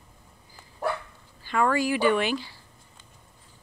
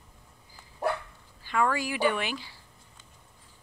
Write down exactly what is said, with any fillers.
How are you doing?